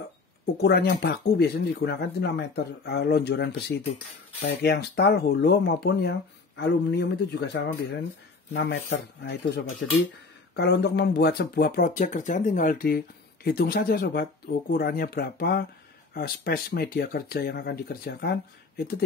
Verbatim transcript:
ukuran yang baku biasanya digunakan itu enam meter uh, lonjoran besi itu. Baik yang stal, holo maupun yang aluminium itu juga sama biasanya enam meter. Nah itu sobat. Jadi kalau untuk membuat sebuah project kerjaan tinggal dihitung saja sobat ukurannya berapa, uh, space media kerja yang akan dikerjakan itu